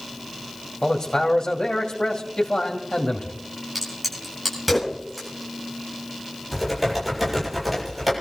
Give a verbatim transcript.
All its powers are there expressed, defined, and limited.